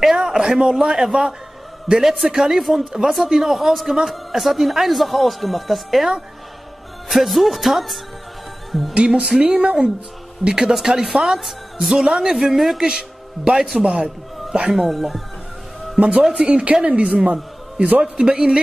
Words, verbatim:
Er, rahimahullah, er war der letzte Kalif und was hat ihn auch ausgemacht? Es hat ihn eine Sache ausgemacht, dass er versucht hat, die Muslime und die, das Kalifat so lange wie möglich beizubehalten. Rahimahullah. Man sollte ihn kennen, diesen Mann. Ihr solltet über ihn lesen.